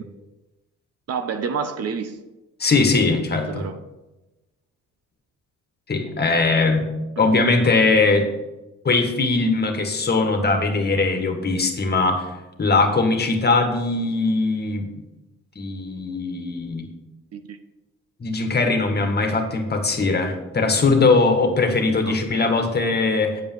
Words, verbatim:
Vabbè, The Mask l'hai visto? Sì, sì, certo. Sì, eh, ovviamente quei film che sono da vedere li ho visti, ma la comicità di, di, Dici. di Jim Carrey non mi ha mai fatto impazzire. Per assurdo ho preferito diecimila volte